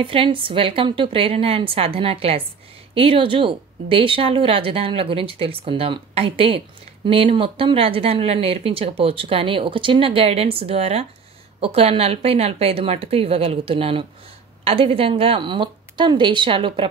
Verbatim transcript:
Hi friends, welcome to Prerana and Sadhana class. ఈరోజు దేశాలు రాజధానుల గురించి తెలుసుకుందాం. అయితే నేను మొత్తం రాజధానులను నేర్పించకపోవచ్చు, కానీ ఒక చిన్న గైడెన్స్ ద్వారా ఒక నలభై నలభై ఐదు మటుకు ఇవ్వగలుగుతున్నాను. అదేవిధంగా మొత్తం దేశాలు